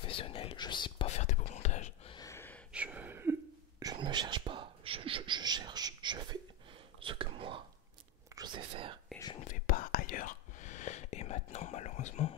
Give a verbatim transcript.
professionnel, je sais pas faire des beaux montages. Je, je ne me cherche pas, je, je, je cherche, je fais ce que moi je sais faire et je ne vais pas ailleurs. Et maintenant malheureusement